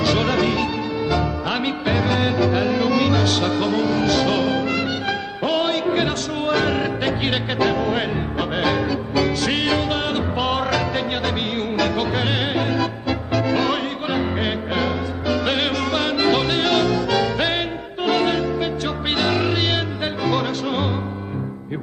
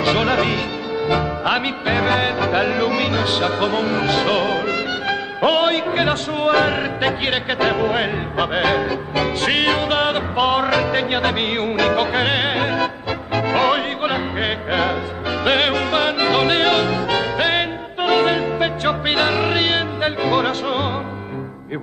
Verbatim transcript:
Yo la vi, a mi pebeta luminosa como un sol. Hoy que la suerte quiere que te vuelva a ver, ciudad porteña de mi único querer. Oigo las quejas de un bandoneón, dentro del pecho pide rienda el corazón.